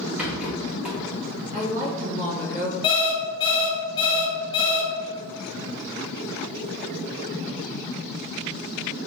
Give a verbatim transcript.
I liked him long ago.